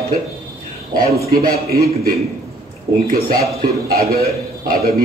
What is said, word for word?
और उसके बाद एक दिन उनके साथ फिर आ गए आदरणीय